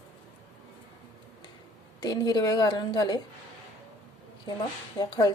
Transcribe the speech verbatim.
तीन हिरवे घालून झाले की मग या खाल